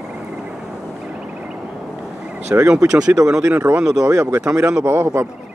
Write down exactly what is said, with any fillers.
Se ve que es un pichoncito que no tienen robando todavía porque está mirando para abajo para